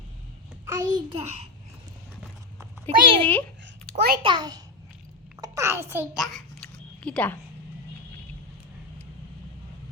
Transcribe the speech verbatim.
এইটা দেখি দেখি কোথায় কোথায় সেটা কিটা